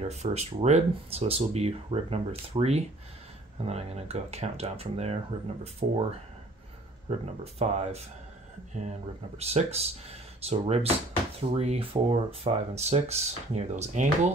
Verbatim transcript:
our first rib, so this will be rib number three, and then I'm going to go count down from there. Rib number four, rib number five, and rib number six. So ribs three, four, five, and six near those angles.